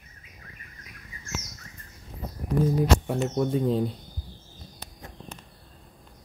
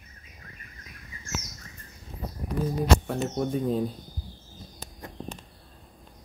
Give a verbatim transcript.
Ini ini pandai codingnya ini.